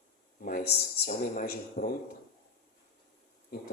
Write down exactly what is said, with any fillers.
Mas se há uma imagem pronta, então